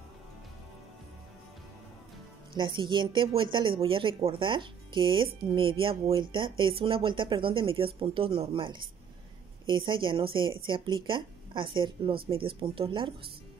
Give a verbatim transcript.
La siguiente vuelta les voy a recordar que es media vuelta, es una vuelta, perdón, de medios puntos normales. Esa ya no se, se aplica a hacer los medios puntos largos.